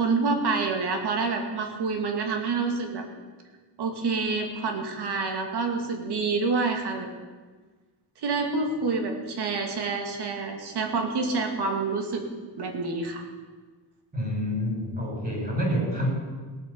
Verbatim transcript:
คนทั่วไปอยู่แล้วพอได้แบบมาคุยมันก็ทำให้เรารู้สึกแบบโอเคผ่อนคลายแล้วก็รู้สึกดีด้วยค่ะแบบที่ได้พูดคุยแบบแชร์แชร์แชร์แชร์ความคิดแชร์ความรู้สึกแบบนี้ค่ะอืมโอเคครับงั้นเดี๋ยวครั้ง